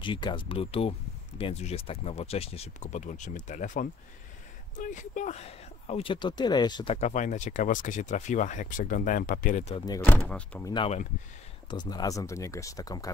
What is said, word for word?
G-Cast Bluetooth, więc już jest tak nowocześnie, szybko podłączymy telefon. No i chyba aucie to tyle. Jeszcze taka fajna ciekawostka się trafiła. Jak przeglądałem papiery, to od niego, jak wam wspominałem, to znalazłem do niego jeszcze taką kartę.